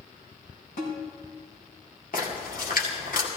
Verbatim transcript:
(no speech)